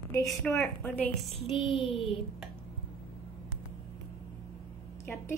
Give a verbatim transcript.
They snort when they sleep. Yep, they